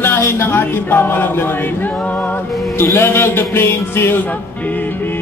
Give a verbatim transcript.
Lahin ng ating pamahalaan to level the playing field